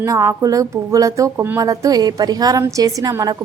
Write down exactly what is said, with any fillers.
ఆకులు పువ్వులతో కొమ్మలతో ఏ పరిహారం చేసినా మనకు